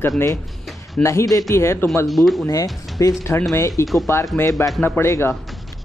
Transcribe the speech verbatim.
करने नहीं देती है तो मजबूर उन्हें फिर ठंड में इको पार्क में बैठना पड़ेगा।